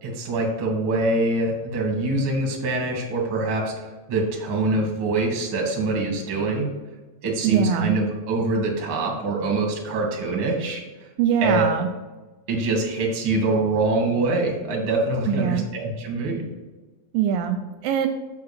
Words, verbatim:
It's like the way they're using the Spanish or perhaps the tone of voice that somebody is doing. It seems Yeah. kind of over the top or almost cartoonish, and Yeah. it just hits you the wrong way. I definitely Yeah. understand your mood. Yeah. And